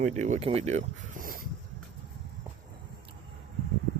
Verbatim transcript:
We do. What can we do?